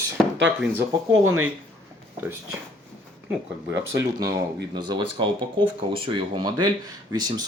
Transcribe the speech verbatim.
Так він запакований. Тобто, ну, как бы абсолютно видно заводська упаковка. Ось його модель вісімсот